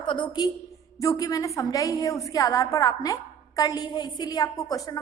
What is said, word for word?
पदों की जो कि मैंने समझाई है उसके आधार पर आपने कर ली है, इसीलिए आपको क्वेश्चन